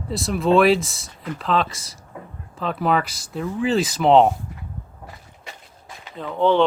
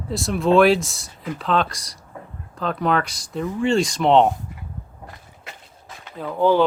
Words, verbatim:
There's some voids and pocks, pock marks. They're really small. You know, all over.